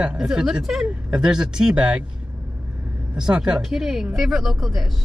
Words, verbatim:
Yeah, Is if it Lipton? It, if there's a tea bag, it's not good. You're kidding. Favorite local dish?